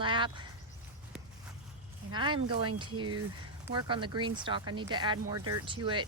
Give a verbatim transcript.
lap, and I'm going to work on the green stalk. I need to add more dirt to it